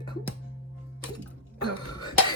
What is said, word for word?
(no speech)